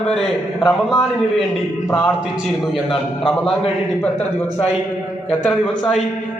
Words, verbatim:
വരെ റമദാനിന് വേണ്ടി പ്രാർത്ഥിച്ചിരുന്നു എന്നാണ്. റമദാൻ കഴിഞ്ഞിട്ട് ഇപ്പൊ എത്ര ദിവസമായി എത്ര ദിവസമായി